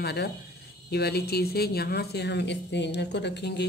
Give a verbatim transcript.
हमारा ये वाली चीज़ है, यहाँ से हम इस इनर को रखेंगे